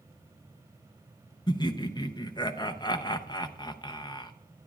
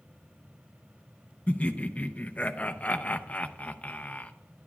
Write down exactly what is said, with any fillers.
(no speech)